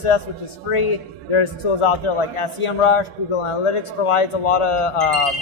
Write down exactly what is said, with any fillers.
which is free. There's tools out there like SEMrush. Google Analytics provides a lot of um,